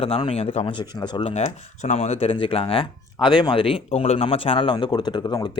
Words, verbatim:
இருந்தாலும் நீங்கள் வந்து கமெண்ட் செக்ஷனில் சொல்லுங்கள். ஸோ நம்ம வந்து தெரிஞ்சுக்கலாங்க. அதே மாதிரி உங்களுக்கு நம்ம சேனலில் வந்து கொடுத்துட்ருக்குறது உங்களுக்கு